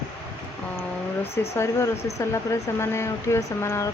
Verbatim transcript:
ରୋଷେଇ ସରିବ। ରୋଷେଇ ସରିଲା ପରେ ସେମାନେ ଉଠିବେ, ସେମାନଙ୍କର